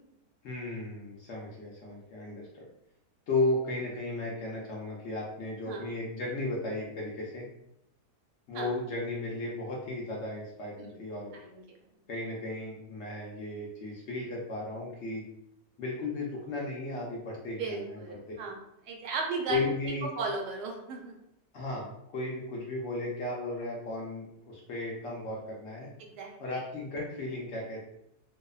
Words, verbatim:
हुँ, समझ गया, समझ गया, अंडरस्टूड। तो कहीं न कहीं मैं कहना चाहूँगा कि आपने जो हाँ, अपनी एक जर्नी बताई एक तरीके से, वो हाँ, जर्नी मेरे लिए बहुत ही ज़्यादा इंस्पायरिंग थी और थैंक यू। कहीं न कहीं मैं ये चीज़ फ़ील कर पा रहा हूँ कि बिल्कुल भी रुकना नहीं है, आगे बढ़ते ही जाना है, बिल्कुल, बढ़ते हाँ, एग्ज़ै अपनी गट कोई भी फीलिंग को फ़ॉलो करो। हाँ, कोई भी कुछ भी बोले, क्या बोल रहा है, कौन उस पे कम गौर करना है और एग्ज़ैक्टली। आपकी गट फीलिंग क्या कहती